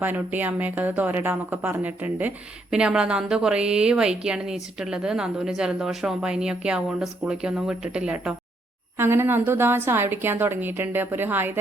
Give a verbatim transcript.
പനുട്ടി അമ്മയൊക്കെ അത് തോരടാന്നൊക്കെ പറഞ്ഞിട്ടുണ്ട്. പിന്നെ നമ്മളെ നന്ദു കുറേ വൈകിയാണ് നീച്ചിട്ടുള്ളത്. നന്ദുവിന് ജലദോഷവും പനിയൊക്കെ ആവുകൊണ്ട് സ്കൂളിലേക്കൊന്നും വിട്ടിട്ടില്ല കേട്ടോ. അങ്ങനെ നന്ദു ഇതാ ചായ കുടിക്കാൻ തുടങ്ങിയിട്ടുണ്ട്. അപ്പോൾ ഒരു ഹായ്